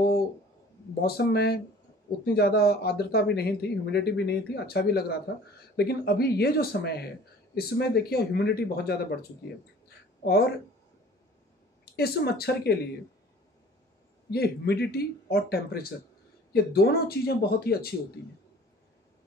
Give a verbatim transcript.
तो मौसम में उतनी ज़्यादा आर्द्रता भी नहीं थी, ह्यूमिडिटी भी नहीं थी, अच्छा भी लग रहा था। लेकिन अभी ये जो समय है इसमें देखिए ह्यूमिडिटी बहुत ज़्यादा बढ़ चुकी है, और इस मच्छर के लिए ये ह्यूमिडिटी और टेम्परेचर, ये दोनों चीज़ें बहुत ही अच्छी होती हैं।